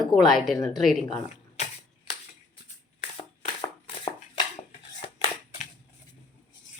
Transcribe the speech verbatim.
കൂളായിട്ടിരുന്ന് trading കാണാം.